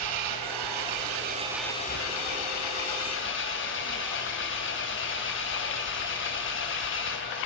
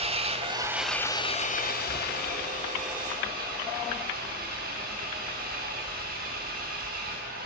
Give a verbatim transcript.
(no speech)